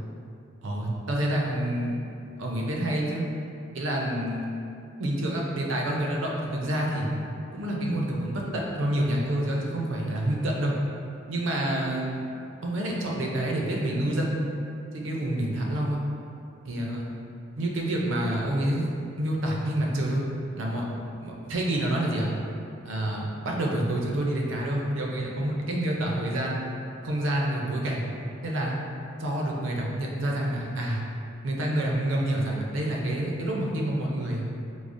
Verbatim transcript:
Ồ, tao thấy thằng ông ấy viết hay chứ. Ý là bình thường các đề tài con người lao động thì thực ra thì cũng là cái ngôn ngữ bất tận cho nhiều nhà thơ chứ chứ không phải là huy cận đâu. Nhưng mà ông ấy lại chọn đề tài để viết về ngư dân trên cái vùng biển Hạ Long á. Thì ờ, như cái việc mà ông ấy miêu tả cái mặt trời luôn, là mọi, mọi thay vì nó nói là gì ạ? À, bắt đầu buổi tối chúng tôi đi đánh cá đâu, thì ông ấy có một cái cách miêu tả thời gian, không gian và bối cảnh. Thế là cho được người đọc nhận ra rằng là à, người ta người đọc ngầm hiểu rằng là đây là cái cái lúc mà khi mà mọi người